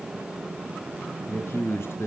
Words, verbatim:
refused